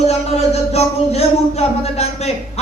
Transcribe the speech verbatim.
যখন যে মুহূর্তে আপনাদের ডাকবে